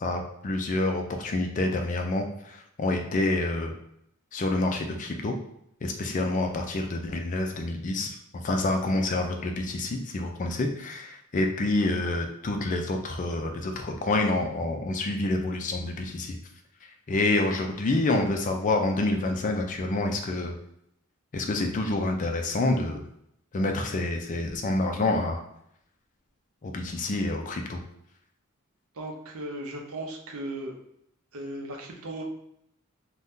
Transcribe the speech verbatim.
par plusieurs opportunités dernièrement ont été euh, sur le marché de crypto, et spécialement à partir de deux mille neuf-deux mille dix. Enfin, ça a commencé avec le B T C, si vous connaissez. Et puis, euh, toutes les autres, euh, les autres coins ont, ont- ont suivi l'évolution du B T C. Et aujourd'hui, on veut savoir en deux mille vingt-cinq actuellement, est-ce que est-ce que c'est toujours intéressant de, de mettre ses- ses- son argent à- au B T C et au crypto? Donc, euh, je pense que euh, la crypto-monnaie